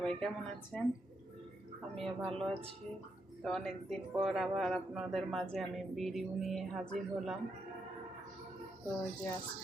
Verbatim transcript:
সবাই কেমন আছেন? আমিও ভালো আছি। তো অনেকদিন পর আবার আপনাদের মাঝে আমি ভিডিও নিয়ে হাজির হলাম। তো যে আজকে